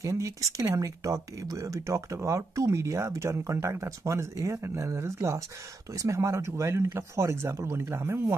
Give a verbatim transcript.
Again, ये किसके लिए हमने talk we talked about two media which are in contact. That's one is air and another is glass. तो इसमें हमारा जो value निकला, for example, वो निकला हमें one.